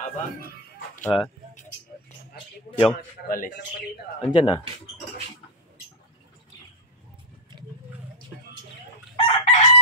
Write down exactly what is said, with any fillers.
Aba? Ha? Yung? Balis. Andyan na.